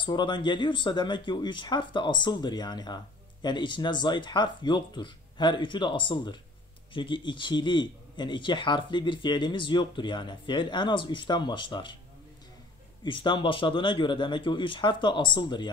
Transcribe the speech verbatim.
sonradan geliyorsa demek ki o üç harf de asıldır yani ha. Yani içinde zayid harf yoktur. Her üçü de asıldır. Çünkü ikili yani iki harfli bir fiilimiz yoktur yani. Fiil en az üçten başlar. üçten başladığına göre demek ki o üç harf de asıldır yani.